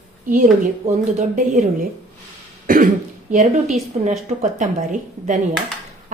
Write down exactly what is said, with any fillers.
ಈರುಳ್ಳಿ, ಒಂದು ದೊಡ್ಡ ಈರುಳ್ಳಿ, ಎರಡು ಟೀ ಸ್ಪೂನ್ನಷ್ಟು ಕೊತ್ತಂಬರಿ, ಧನಿಯಾ,